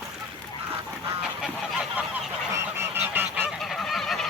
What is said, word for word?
(no speech)